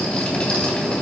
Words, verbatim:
(no speech)